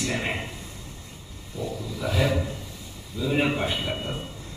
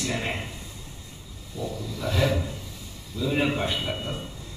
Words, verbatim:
Bekleme. Okulda hep böyle başladı.